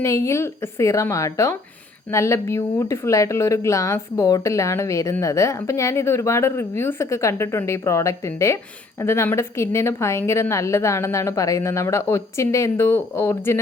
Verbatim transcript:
Nail സിറമാട്ടോ. നല്ല beautiful ആയിട്ടുള്ള ഒരു ഗ്ലാസ് ബോട്ടിലാണ് വരുന്നത്. അപ്പോൾ ഞാനിത് ഒരുപാട് റിവ്യൂസ് ഒക്കെ കണ്ടിട്ടുണ്ട് ഈ പ്രോഡക്റ്റിൻ്റെ. അത് നമ്മുടെ സ്കിന്നിന് ഭയങ്കര നല്ലതാണെന്നാണ് പറയുന്നത്. നമ്മുടെ ഒച്ചിൻ്റെ എന്തോ ഒറിജിനൽ